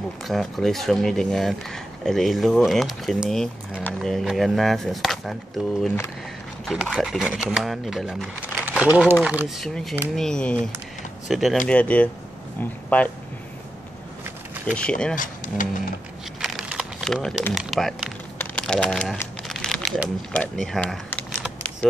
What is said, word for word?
Buka kolesterol ni dengan elok-elok ya, macam ni. Ha, jangan ganas, jangan suka santun. Okey, buka tengok macam mana dalam dia. Oh, kolesterol macam ni. So dalam dia ada empat shade ni lah. Hmm. So ada empat. Alah, ada empat ni ha. So